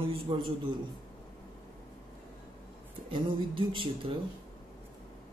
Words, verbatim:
વીજબળ જો દોરું તો એનું વિદ્યુત ક્ષેત્ર